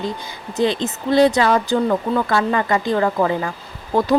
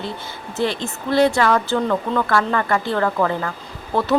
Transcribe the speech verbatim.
যে স্কুলে যাওয়ার জন্য কোনো কান্নাকাটি ওরা করে না। প্রথম